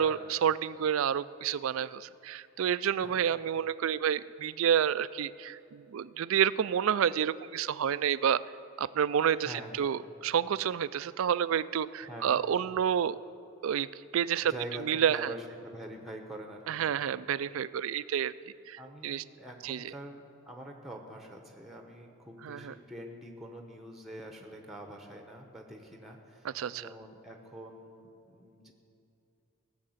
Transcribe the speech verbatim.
Salting করে আরো কিছু বানায় ফেলছে। তো এর জন্য ভাই আমি মনে করি ভাই মিডিয়া আরকি যদি এরকম মনে হয় যে এরকম কিছু হয় নাই বা আপনার মনে হইতেছে হ্যাঁ, একটু সংকোচন হইতেছে তাহলে ভাই একটু আ হ্যাঁ। অন্য ওই পেজের সাথে একটু জায়গা থেকে মিলায় হ্যাঁ, আবার সেটা ভেরিফাই করেন আরকি। হ্যাঁ, হ্যাঁ ভেরিফাই করে এইটাই আরকি আমি জিনিস জি, জি। এখনকার আমার একটা অভ্যাস আছে। আমি খুব হ্যাঁ, বেশি হ্যাঁ। ট্রেন্ডি কোনো নিউজে আসলে গা ভাসাই না বা দেখি না। আচ্ছা, আচ্ছা। যেমন এখন উম যে